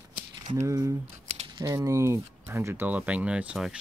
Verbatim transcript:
No. And the one hundred dollar banknotes I actually